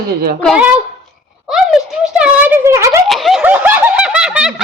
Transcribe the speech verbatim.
মিষ্টি মিষ্টি আওয়াজ আছে